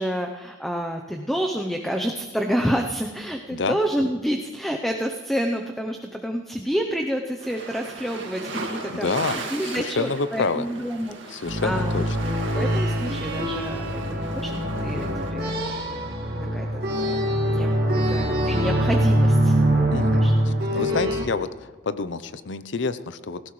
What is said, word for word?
а, ты должен, мне кажется, торговаться, ты Да. должен бить эту сцену, потому что потом тебе придется всё это расхлёбывать, какие-то там Да, совершенно недочёты вы по правы. этому дому. Совершенно А, точно. в этом случае даже это не то, что ты тебе какая-то такая нем это уже необходимость, мне Мгм. кажется, в Ну, вы знаете, я вот подумал щас, ну, интересно, что вот